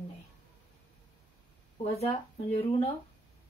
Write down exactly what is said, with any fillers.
नाही. वजा म्हणजे ऋण